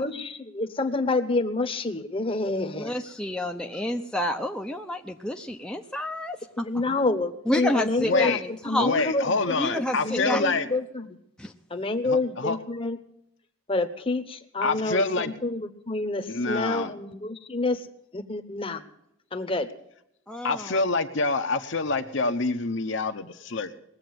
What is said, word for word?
Mushy. It's something about it being mushy. Mushy on the inside. Oh, you don't like the gushy insides? No. We're going to have to sit down and talk. Wait, hold on. I feel like... A mango is different, but a peach, I don't I know, feel like between the smell nah. and the mushiness. Nah, I'm good. I feel like y'all. I feel like y'all leaving me out of the flirt.